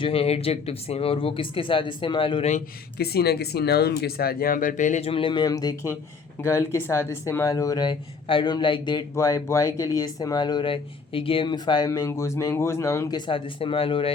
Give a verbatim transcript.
जो हैं एडजेक्टिव्स हैं और वो किसके साथ इस्तेमाल हो रहे हैं, किसी ना किसी नाउन के साथ। यहाँ पर पहले जुमले में हम देखें गर्ल के साथ इस्तेमाल हो रहा है, I don't like that boy boy के लिए इस्तेमाल हो रहा है, he gave me five mangoes mangoes noun के साथ इस्तेमाल हो रहा है।